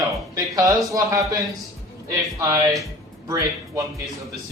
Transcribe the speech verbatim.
No, because what happens if I break one piece of the